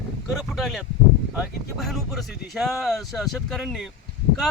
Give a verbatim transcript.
करं फुटायल्यात, इतकी भयानक परिस्थिती ह्या शेतकऱ्यांनी का